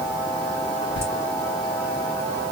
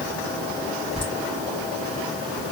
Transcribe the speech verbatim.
(no speech)